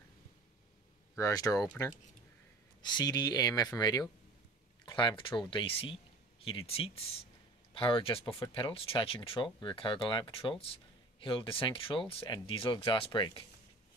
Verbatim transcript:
Garage door opener. C D, A M F and radio. Climate control with A C. Heated seats. Power adjustable foot pedals. Traction control. Rear cargo lamp controls. Hill descent controls. And diesel exhaust brake.